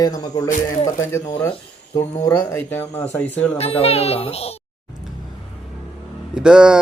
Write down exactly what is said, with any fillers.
നമുക്കുള്ള എൺപത്തഞ്ച് നൂറ് തൊണ്ണൂറ് ഐറ്റം സൈസുകൾ നമുക്ക് അവൈലബിൾ ആണ്. ഇത്